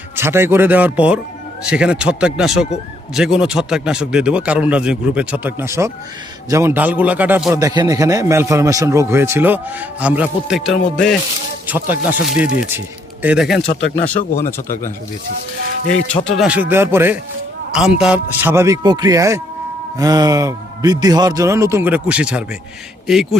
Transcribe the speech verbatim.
ছাঁটাই করে দেওয়ার পর সেখানে ছত্রাকনাশক, যে কোনো ছত্রাকনাশক দিয়ে দেবো, কার্বনডাজিম গ্রুপের ছত্রাকনাশক। যেমন ডালগুলা কাটার পর দেখেন এখানে ম্যালফরমেশন রোগ হয়েছিল, আমরা প্রত্যেকটার মধ্যে ছত্রাকনাশক দিয়ে দিয়েছি। এই দেখেন ছত্রাকনাশক, ওখানে ছত্রাকনাশক দিয়েছি। এই ছত্রাকনাশক দেওয়ার পরে আম তার স্বাভাবিক প্রক্রিয়ায় বৃদ্ধি হওয়ার জন্য নতুন করে কুশি ছাড়বে। এই